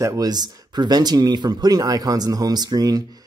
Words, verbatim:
that was preventing me from putting icons in the home screen.